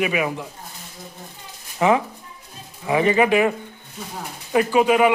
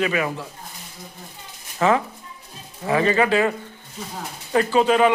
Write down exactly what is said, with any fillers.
ਜੇ ਪਿਆ ਹੁੰਦਾ ਹਾਂ ਹੈਗੇ ਘੱਟੇ ਇੱਕੋ ਤੇਰਾ